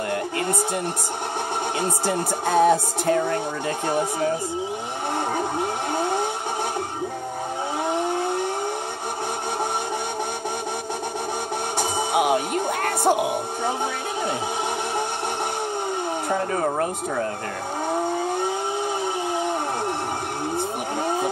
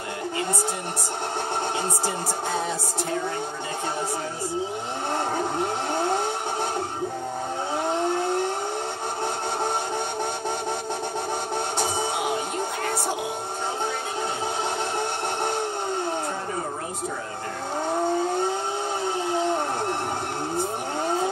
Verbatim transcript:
Uh, instant, instant ass-tearing ridiculousness. Oh, you asshole! Drove right into me. Trying to do a roaster out here.